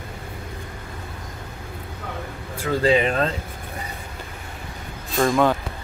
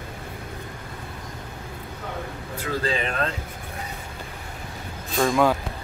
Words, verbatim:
Through there, right? Through mud.